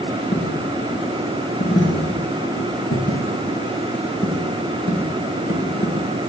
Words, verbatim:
(no speech)